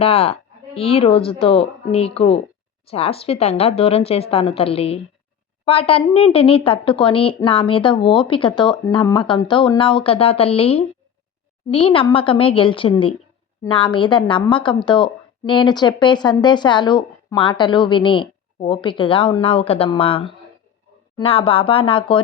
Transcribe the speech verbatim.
ఈ రోజుతో నీకు శాశ్వతంగా దూరం చేస్తాను తల్లి. వాటన్నింటినీ తట్టుకొని నా మీద ఓపికతో నమ్మకంతో ఉన్నావు కదా తల్లి. నీ నమ్మకమే గెలిచింది. నా మీద నమ్మకంతో నేను చెప్పే సందేశాలు మాటలు విని ఓపికగా ఉన్నావు కదమ్మా. నా బాబా నా కోరిక